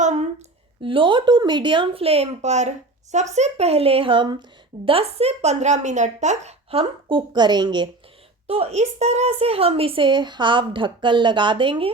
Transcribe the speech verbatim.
हम लो to medium flame पर सबसे पहले हम दस से पंद्रह मिनट तक हम कुक करेंगे। तो इस तरह से हम इसे हाफ ढक्कन लगा देंगे।